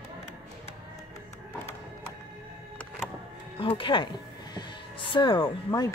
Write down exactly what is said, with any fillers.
Okay, so my